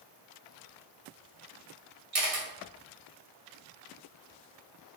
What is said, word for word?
(no speech)